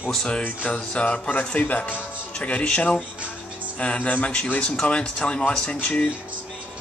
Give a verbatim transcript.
Also does uh, product feedback. Check out his channel and uh, make sure you leave some comments, tell him I sent you.